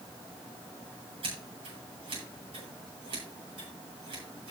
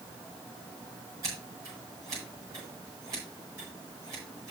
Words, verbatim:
(no speech)